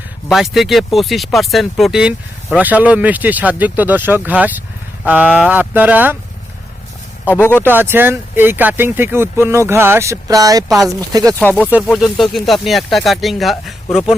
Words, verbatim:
বাইশ থেকে পঁচিশ পার্সেন্ট প্রোটিন, রসালো মিষ্টি স্বাদযুক্ত দর্শক ঘাস। আপনারা অবগত আছেন এই কাটিং থেকে উৎপন্ন ঘাস প্রায় পাঁচ থেকে ছ বছর পর্যন্ত কিন্তু আপনি একটা কাটিং রোপণ